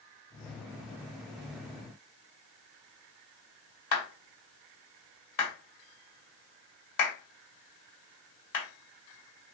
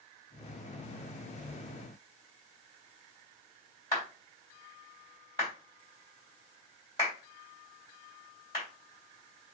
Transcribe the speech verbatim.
(no speech)